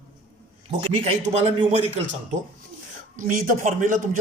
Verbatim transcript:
Okay, मी काही तुम्हाला numerical सांगतो. मी इथं फॉर्म्युला तुमच्या